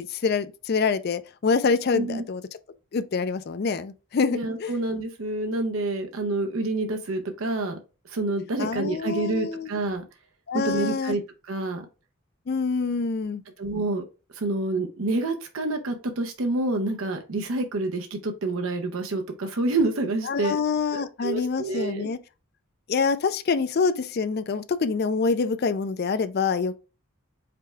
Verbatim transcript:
捨てられ詰められて燃やされちゃうんだうん。と思うとちょっと、うってなりますもんね。いや、そうなんです。なんで、あの、売りに出すとか、その、誰あかにあげるとあ。か、ほんとメルカああ。リとかうんうんうん。あともう、その、値が付かなかったとしても、なんかリサイクルで引き取ってもらえる場所とかそういうの探してやっああ、てましたありますよね。ね。いや、確かにそうですよね。なんか、もう特にね、思い出深いものであれば、よ